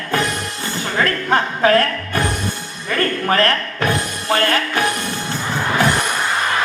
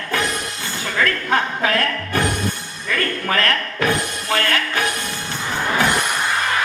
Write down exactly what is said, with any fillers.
ready हा तळ्यात ready मळ्यात मळ्यात